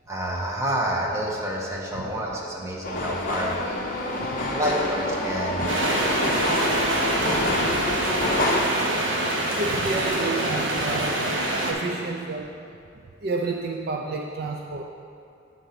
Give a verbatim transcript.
Aha, those are essential ones. It's amazing how far light years can. It's really good and uh, efficient for everything public transport.